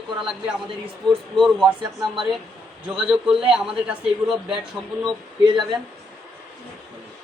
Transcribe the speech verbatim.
করা লাগবে আমাদের স্পোর্টস ফ্লোর হোয়াটসঅ্যাপ নাম্বারে যোগাযোগ করলে আমাদের কাছে এগুলো ব্যাট সম্পূর্ণ পেয়ে যাবেন।